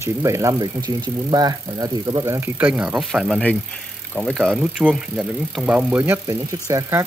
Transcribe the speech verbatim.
chín bảy năm bảy không chín chín bốn ba. Ngoài ra thì các bác đăng ký kênh ở góc phải màn hình, còn với cả nút chuông nhận những thông báo mới nhất về những chiếc xe khác